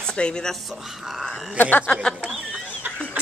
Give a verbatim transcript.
Baby, that's so hot. Dance, baby.